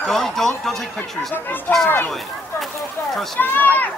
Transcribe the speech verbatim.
Don't, don't, don't take pictures. Just enjoy it. Trust me.